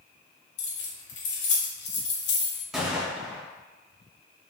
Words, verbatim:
(no speech)